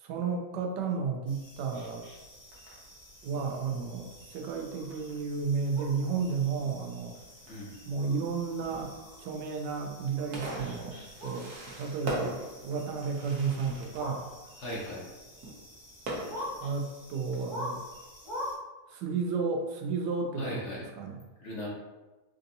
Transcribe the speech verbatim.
その方のギターはあの世界的に有名で、日本でもあの、うん、もういろんな著名なギタリストの人、例えば渡辺和美さんとか、はいはい、あとは杉蔵杉蔵って言うんですかね、はいはい、ルナ